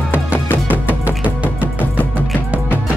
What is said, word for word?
(no speech)